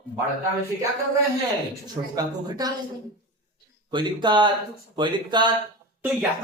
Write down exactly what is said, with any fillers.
बड़का में से क्या कर रहे हैं, छोटा को घटा रहे हैं। कोई दिक्कत कोई दिक्कत तो यहाँ